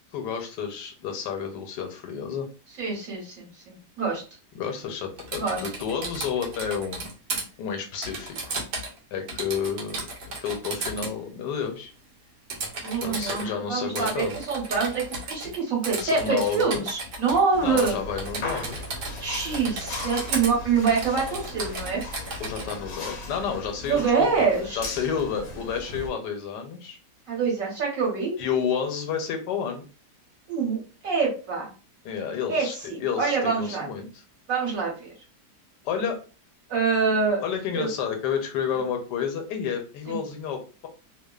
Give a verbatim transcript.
Tu gostas da saga do Velocidade Furiosa? Sim, sim, sim, sim. Gosto. Gostas de Gosto. todos ou até um, um em específico? É que aquele para o final, meu Deus, Hum, já não sei, já não sei Vamos lá ver, aguentar. que são tantos. É que isto aqui são o quê? Sete, oito Nove. filmes? Não, já Nove! vai no nove. Xiii, aqui não, não vai acabar tão cedo, não é? Ou já está no dez. Não, não, já saiu. No desculpa. dez? Já saiu, o dez o dez saiu há dois anos Há dois anos, já que eu vi? e o onze vai sair para o ano. Uh, epá! Yeah, É eles sim. esti- eles Olha, vamos esticam-se lá. muito. Vamos lá ver. Olha, Ah, olha que engraçado, acabei de descobrir agora uma coisa. Ei, é sim. igualzinho ao,